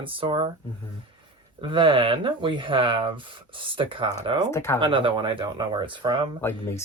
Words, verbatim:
store. Mm-hmm. Then we have Staccato. Staccato. Another one I don't know where it's from. Like Macy's.